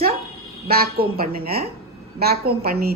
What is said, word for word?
Back Kom பண்ணுங்கள். Back Kom பண்ணி